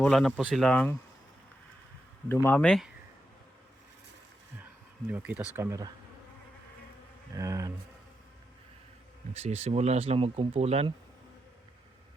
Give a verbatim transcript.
Wala na po silang dumami. Hindi makita sa camera. Yan. Nagsisimula na silang magkumpulan.